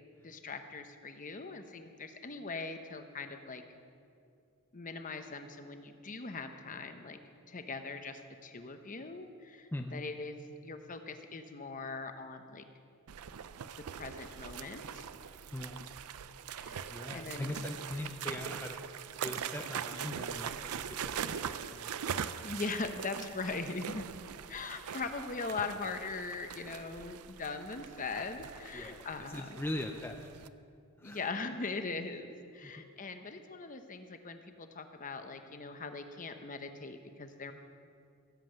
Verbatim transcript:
distractors for you and seeing if there's any way to kind of like minimize them so when you do have time like together just the two of you that Mhm. it is your focus is more on like the present moment Right. Yeah, and I then guess I I need to figure out how to to set my mind down and focus on something else. yeah that's right probably a lot harder you know done than said Yeah, this is uh really a test. yeah it is. And but it's one of those things like when people talk about like, you know, how they can't meditate because they're